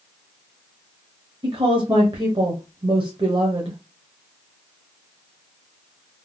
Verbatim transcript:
He calls my people most beloved.